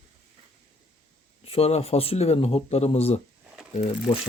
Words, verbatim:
Sonra fasulye ve nohutlarımızı e, boşaltıyoruz.